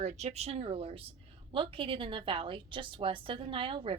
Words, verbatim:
Egyptian rulers, located in the valley just west of the Nile River